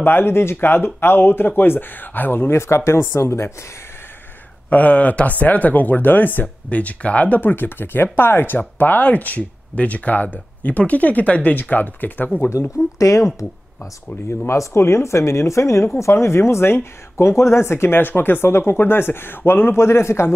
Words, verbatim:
trabalho dedicado a outra coisa. Aí o aluno ia ficar pensando, né? Uh, tá certa a concordância? Dedicada, por quê? Porque aqui é parte, a parte dedicada. E por que que aqui está dedicado? Porque aqui está concordando com o tempo. Masculino, masculino, feminino, feminino, conforme vimos em concordância, que mexe com a questão da concordância. O aluno poderia ficar...